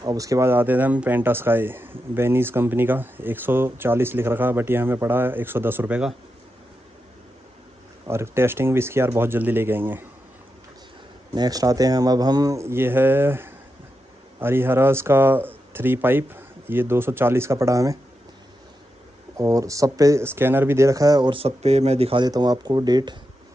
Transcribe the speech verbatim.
अब उसके बाद आते थे हम पेंटा स्काई बेनीज कंपनी का, एक सौ चालीस लिख रखा बट ये हमें पड़ा एक सौ दस रुपये का। और टेस्टिंग भी इसकी यार बहुत जल्दी लेके आएंगे। नेक्स्ट आते हैं हम अब हम ये है हरिहरास का थ्री पाइप, ये दो सौ चालीस का पड़ा हमें। और सब पे स्कैनर भी दे रखा है और सब पे मैं दिखा देता हूँ आपको डेट।